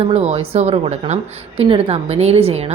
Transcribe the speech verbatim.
നമ്മൾ voice over കൊടുക്കണം, പിന്നെ ഒരു തമ്പനെയിൽ ചെയ്യണം.